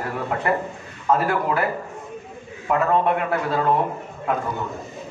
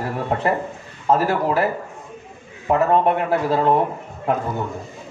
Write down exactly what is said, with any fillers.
പക്ഷേ അതിൻ്റെ കൂടെ പഠനോപകരണ വിതരണവും നടത്തുന്നുണ്ട്.